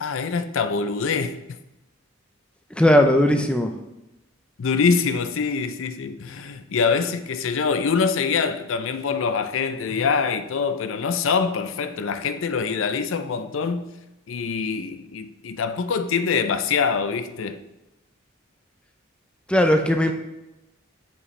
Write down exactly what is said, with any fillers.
Ah, era esta boludez. Claro, durísimo. Durísimo, sí, sí, sí. Y a veces, qué sé yo, y uno seguía también por los agentes de I A y todo, pero no son perfectos. La gente los idealiza un montón y, y, y tampoco entiende demasiado, ¿viste? Claro, es que me,